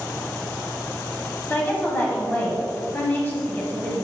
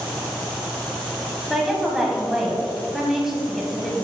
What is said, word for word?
So I guess all that in a way, I'm anxious to get to Disney.